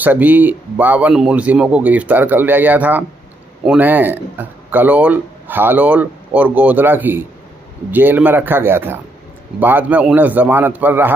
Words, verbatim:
सभी बावन मुलजिमों को गिरफ्तार कर लिया गया था। उन्हें कलोल, हालोल और गोधरा की जेल में रखा गया था। बाद में उन्हें जमानत पर रहा